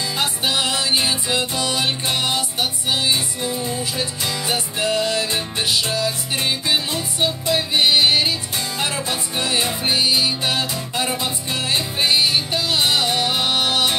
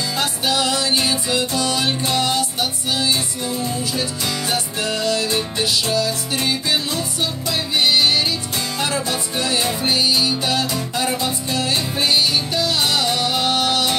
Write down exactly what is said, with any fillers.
Останется только остаться и слушать, заставит дышать, встрепенуться, поверить. Арбатская флейта, арбатская флейта.